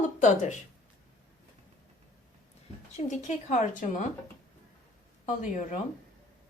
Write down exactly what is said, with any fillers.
kalıptadır. Şimdi kek harcımı alıyorum.